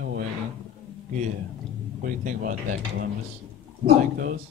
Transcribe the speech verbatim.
Oh, yeah. What do you think about that, Columbus? You like those?